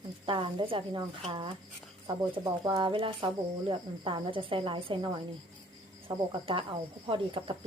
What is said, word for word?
น้ำตาลด้วยจ้ะพี่น้องคะสาวโบจะบอกว่าเวลาสาวโบเลือกน้ำตาลเราจะใส่หลายใส่น้อยนี่สาวโบกะกะเอาพอดีกับกะปิ